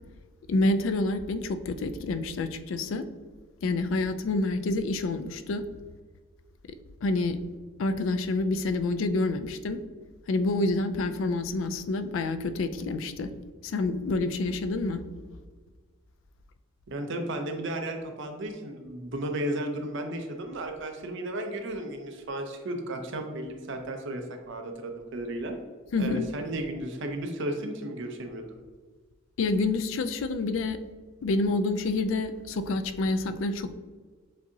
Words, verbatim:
mental olarak beni çok kötü etkilemişti açıkçası. Yani hayatımın merkezi iş olmuştu. Hani arkadaşlarımı bir sene boyunca görmemiştim. Hani bu o yüzden performansım aslında bayağı kötü etkilemişti. Sen böyle bir şey yaşadın mı? Yani tabii pandemide her yer kapandığı için buna benzer durum ben de yaşadım da arkadaşlarımı yine ben görüyordum, gündüz falan çıkıyorduk. Akşam belli bir saatten sonra yasak vardı hatırladığım kadarıyla. Ee, sen niye gündüz, ha, gündüz çalıştığın için mi görüşemiyordun? Ya gündüz çalışıyordum, bir de benim olduğum şehirde sokağa çıkma yasakları çok